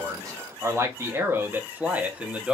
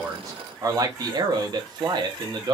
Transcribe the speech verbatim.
are like the arrow that flieth in the dark.